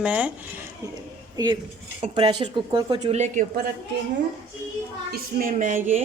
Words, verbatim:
मैं ये pressure cooker को चूल्हे के ऊपर रखती हूँ। इसमें मैं ये